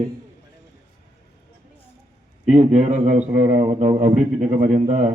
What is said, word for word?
ಈ ದೇವರಾಜ ಅರಸರವರ ಒಂದು ಅಭಿವೃದ್ಧಿ ನಿಗಮದಿಂದ